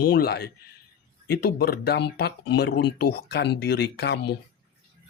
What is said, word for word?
mulai itu berdampak meruntuhkan diri kamu.